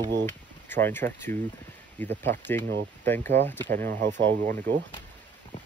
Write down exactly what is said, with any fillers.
We'll try and trek to either Pacting or Benkar, depending on how far we want to go.